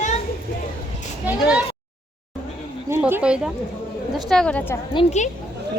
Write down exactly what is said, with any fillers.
কত এটা দশ টাকা করে চা নিমকি